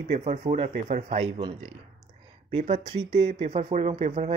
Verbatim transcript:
Paper four আর paper five অনুযায়ী। Paper থ্রিতে paper four এবং পেপার ফাইভ